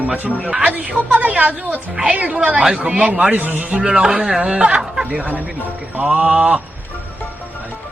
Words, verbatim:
아주 혓바닥이 아주 잘 돌아다니시네. 아니 금방 말이 수수술려 나오네. 내가 하나 먹여줄게. 아.